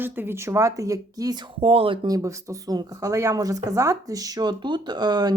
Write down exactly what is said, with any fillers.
можете відчувати якийсь холод ніби в стосунках. Але я можу сказати, що тут